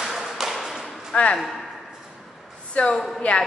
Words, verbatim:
Um, so yeah,